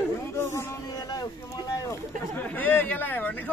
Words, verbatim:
हिउँदो बनाउने यसलाई के मलाई हो ए यसलाई भन्ने